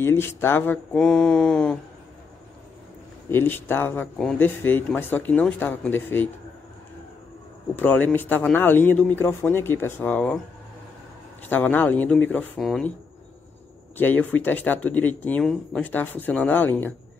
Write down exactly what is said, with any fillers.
Ele estava com... Ele estava com defeito, mas só que não estava com defeito. O problema estava na linha do microfone aqui, pessoal, ó. Estava na linha do microfone. Que aí eu fui testar tudo direitinho, não estava funcionando a linha.